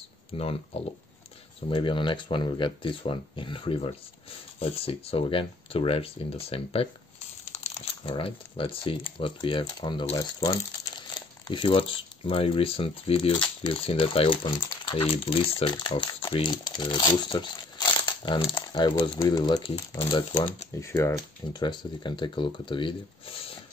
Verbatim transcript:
non-alu. So maybe on the next one we'll get this one in reverse. Let's see. So again, two rares in the same pack. Alright, let's see what we have on the last one. If you watch my recent videos, you've seen that I opened a blister of three uh, boosters, and I was really lucky on that one. If you are interested, you can take a look at the video.